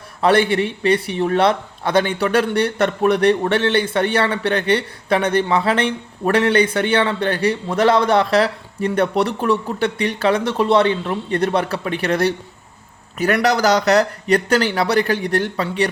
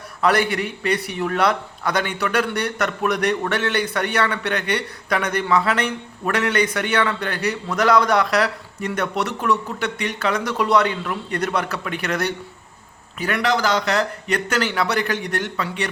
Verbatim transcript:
அழகிரி பேசியுள்ளார். அதனைத் தொடர்ந்து தற்பொழுது உடல்நிலை சரியான பிறகு தனது மகனை உடல்நிலை சரியான பிறகு முதலாவதாக இந்த பொதுக்குழு கூட்டத்தில் கலந்து கொள்வார் என்றும் எதிர்பார்க்கப்படுகிறது. இரண்டாவதாக எத்தனை நபர்கள் இதில் பங்கேற்ப